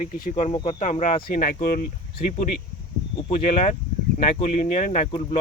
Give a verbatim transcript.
কৃষি কর্মকর্তা। আমরা আছি নাইকুল শ্রীপুর উপজেলার নাইকুল ইউনিয়নের নাইকুল ব্লক